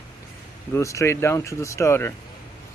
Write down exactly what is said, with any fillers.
Go straight down to the starter.